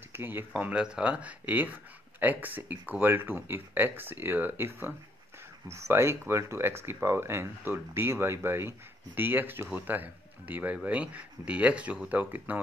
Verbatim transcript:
कि ये फॉर्मूला था if x equal to if x if y equal to x की पावर n, तो dy बाई डी एक्स जो होता है dy बाई डी एक्स जो होता है वो कितना